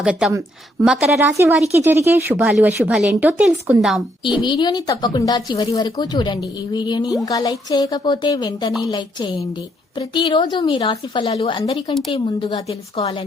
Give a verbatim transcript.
స్వాగతం. మకర రాశి వారికి జరిగే శుభాలు అశుభాలేంటో తెలుసుకుందాం. ఈ వీడియోని తప్పకుండా చివరి వరకు చూడండి. ఈ వీడియోని ఇంకా లైక్ చేయకపోతే వెంటనే లైక్ చేయండి. ప్రతిరోజు మీ రాశి ఫలాలు అందరికంటే ముందుగా తెలుసుకోవాలంటే